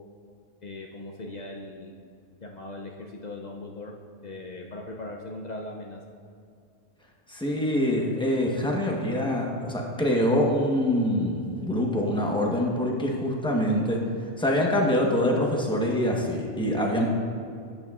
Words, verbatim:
eh, como sería el llamado el ejército de Dumbledore, eh, para prepararse contra la amenaza. Sí, eh, Harry había, o sea, creó un grupo, una orden, porque justamente se habían cambiado todo de profesores y así, y habían